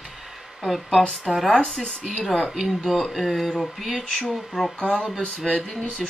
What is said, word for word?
Pastarasis yra indoeuropiečių prokalbės vedinys iš